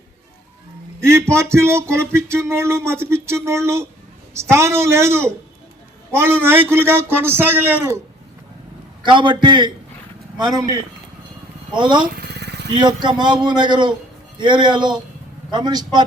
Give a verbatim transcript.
ఈ పార్టీలో కులపిచ్చున్నోళ్ళు మతపిచ్చున్నోళ్ళు స్థానం లేదు, వాళ్ళు నాయకులుగా కొనసాగలేరు. కాబట్టి మనం పోదాం. ఈ యొక్క మహబూబ్ నగర్ ఏరియాలో కమ్యూనిస్ట్ పార్టీ